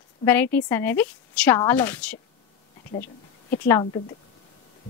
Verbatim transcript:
Varieties అనేవి చాలా వచ్చాయి. ఇట్లా చూడండి, ఇట్లా ఉంటుంది.